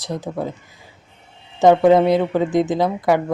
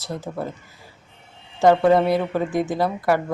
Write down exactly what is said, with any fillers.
উৎসাহিত করে। তারপরে আমি এর উপরে দিয়ে দিলাম কাঠ